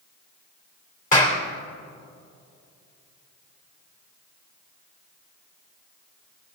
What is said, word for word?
(no speech)